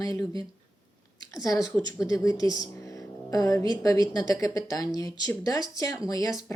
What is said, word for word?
Мої любі, зараз хочу подивитись відповідь на таке питання. Чи вдасться моя справа?